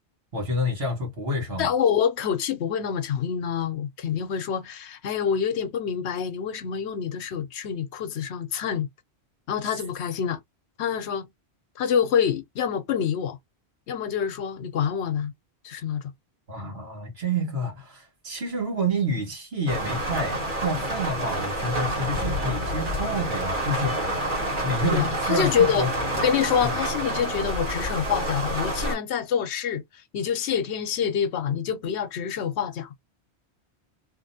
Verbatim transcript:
我觉得你这样做不卫生。但我我口气不会那么强硬呢，我肯定会说，哎，我有点不明白，你为什么用你的手去你裤子上蹭？然后他就不开心了，他就说，他就会要么不理我，要么就是说你管我呢，就是那种。啊，这个其实如果你语气也没太过分的话，我觉得其实是可以接受的呀。就是每个人对，他虽然说。就觉得，我跟你说，他心里就觉得我指手画脚的。我既然在做事，你就谢天谢地吧，你就不要指手画脚。